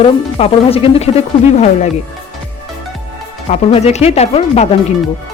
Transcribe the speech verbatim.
গরম পাঁপড় ভাজা কিন্তু খেতে খুবই ভালো লাগে। পাঁপড় ভাজা খেয়ে তারপর বাদাম কিনবো।